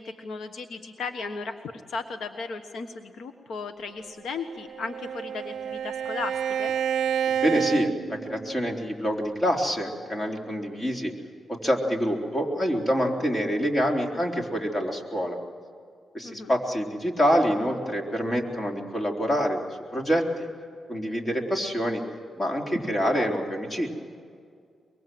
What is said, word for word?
tecnologie digitali hanno rafforzato davvero il senso di gruppo tra gli studenti anche fuori dalle attività scolastiche? Ebbene sì, la creazione di blog di classe, canali condivisi o chat di gruppo aiuta a mantenere i legami anche fuori dalla scuola. Questi Mhm. spazi digitali inoltre permettono di collaborare su progetti, condividere passioni, ma anche creare nuove amicizie.